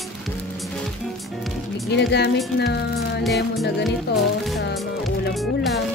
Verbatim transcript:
Ginagamit na lemon na ganito sa mga ulam-ulam.